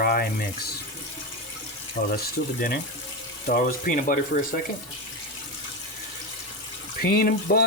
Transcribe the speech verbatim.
Dry mix. Oh, that's still the dinner. Thought it was peanut butter for a second. Peanut butter.